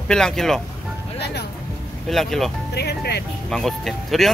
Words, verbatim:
Pilang kilo? Wala no. Pilang kilo? three hundred. Mangosteen. three hundred.